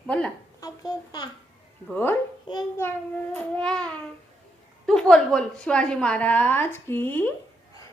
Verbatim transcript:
बोल ना बोल तू बोल बोल शिवाजी महाराज की